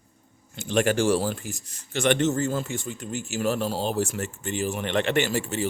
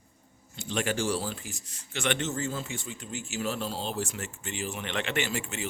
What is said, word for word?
like I do with One Piece, because I do read One Piece week to week, even though I don't always make videos on it. Like, I didn't make videos